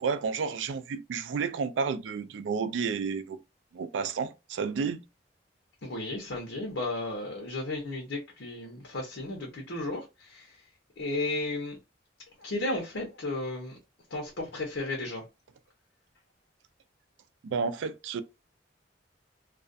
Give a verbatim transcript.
Ouais, bonjour, j'ai envie, je voulais qu'on parle de, de nos hobbies et nos, nos passe-temps. Ça te dit? Oui, samedi, bah, j'avais une idée qui me fascine depuis toujours. Et quel est en fait euh, ton sport préféré déjà? Bah, en fait,